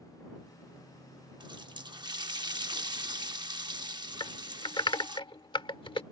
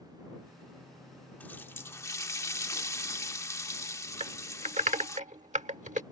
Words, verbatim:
(no speech)